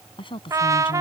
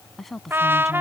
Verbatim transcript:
I felt the phone drop.